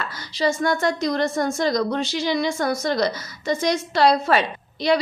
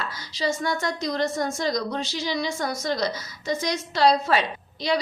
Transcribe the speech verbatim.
श्वसनाचा तीव्र संसर्ग, बुरशीजन्य संसर्ग तसेच टायफॉइड या